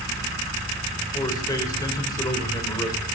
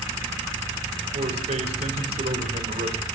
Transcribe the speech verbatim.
or his face, then he stood over him, wrote,